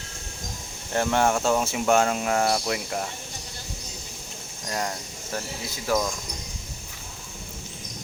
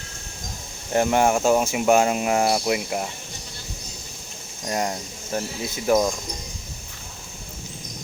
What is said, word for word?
Ayan mga katawang simbahan ng uh, Cuenca. Ayan, San Isidoro.